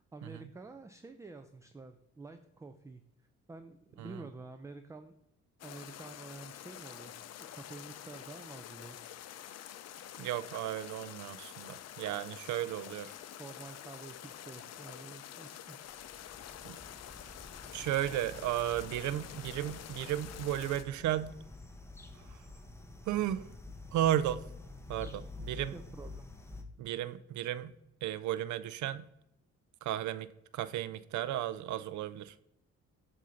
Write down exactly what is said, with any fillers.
Amerikan'a şey de yazmışlar. Light coffee. Ben Hı. bilmiyordum. Amerikan Amerikan yani şey mi oluyor? Kafein miktarı daha mı az oluyor? Yok öyle olmuyor aslında. Yani şöyle oluyor. Normal kahve filtre. Yani şöyle birim birim birim volüme düşen pardon pardon birim birim birim e, volüme düşen kahve kafein miktarı az az olabilir.